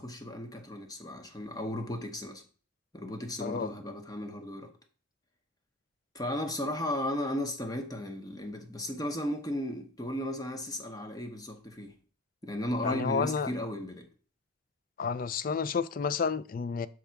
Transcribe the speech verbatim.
اخش بقى ميكاترونكس بقى عشان او روبوتكس مثلا. روبوتكس برضه اه هبقى بتعامل هاردوير اكتر. فانا بصراحه انا انا استبعدت عن الامبيدد. بس انت مثلا ممكن تقول لي مثلا عايز تسال على ايه بالظبط فيه، لان انا يعني قريب من هو ناس انا كتير قوي امبيدد. انا اصل انا شفت مثلا ان